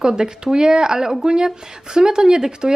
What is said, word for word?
dyktuje, ale ogólnie w sumie to nie dyktuje.